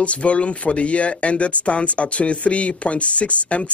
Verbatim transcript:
volume for the year ended stands at twenty-three point six M T